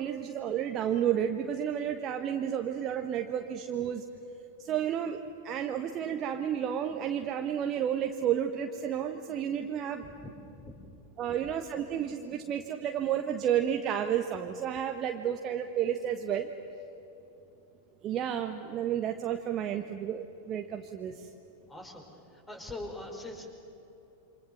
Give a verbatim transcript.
playlist which is already downloaded, because you know when you're traveling there's obviously a lot of network issues. So you know, and obviously when you're traveling long and you're traveling on your own, like solo trips and all, so you need to have uh, you know, something which is which makes you like a more of a journey travel song. So I have like those kind of playlists as well. Yeah, I mean that's all from my end for, when it comes to this. Awesome. Uh, so uh, since